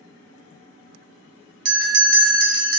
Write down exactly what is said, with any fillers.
(no speech)